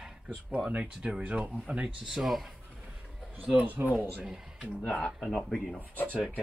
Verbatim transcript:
because what I need to do is open, I need to sort, because those holes in, in that are not big enough to take